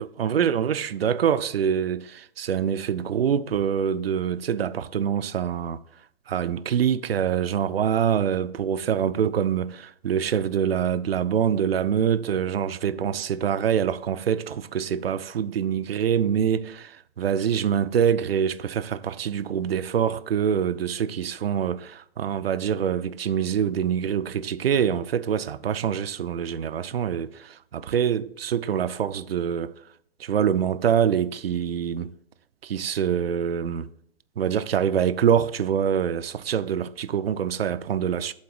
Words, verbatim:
En vrai en vrai, je suis d'accord, c'est c'est un effet de groupe, heu, de tu sais, d'appartenance à à une clique, heu, genre, ah, heu, pour faire un peu comme le chef de la de la bande, de la meute, heu, genre je vais penser pareil alors qu'en fait je trouve que c'est pas fou de dénigrer, mais vas-y, je m'intègre et je préfère faire partie du groupe d'effort que, heu, de ceux qui se font, heu, on va dire, heu, victimiser ou dénigrer ou critiquer et en fait, ouais, ça a pas changé selon les générations et après ceux qui ont la force de tu vois, le mental et qui, qui se, on va dire, qui arrivent à éclore, tu vois, à sortir de leur petit cocon comme ça et à prendre de la